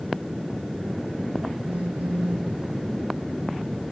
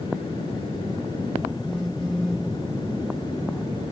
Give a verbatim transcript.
(no speech)